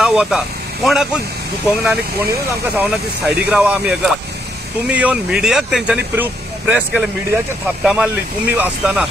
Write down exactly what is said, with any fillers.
वता कोणाकूच दुखोंक ना आनी कोणूच आमकां सांगना की सायडीक रावा आमी हे करा. तुम्ही येवन मिडियाक तेंच्यांनी प्रेस केले, मिडियाचेर थापटा मारली तुम्ही आसतना.